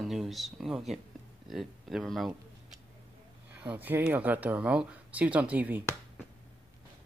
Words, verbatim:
News. I'm gonna get the, the remote. Okay, I got the remote. See what's on T V.